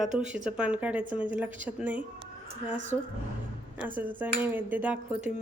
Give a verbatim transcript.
तुळशीचं पान काढायचं म्हणजे लक्षात नाही, असो असं त्याचा नैवेद्य दाखवते मी.